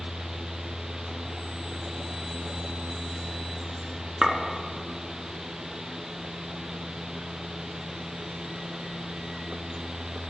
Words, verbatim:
(no speech)